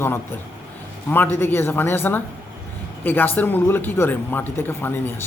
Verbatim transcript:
ঘনত্বের। মাটিতে কি আছে? পানি আছে না? এই গাছের মূলগুলো কি করে? মাটি থেকে পানি নিয়ে আসে।